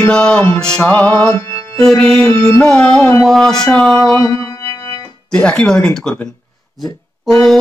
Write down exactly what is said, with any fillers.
নাম স্বাদ রি নাম আশা। একইভাবে কিন্তু করবেন যে ও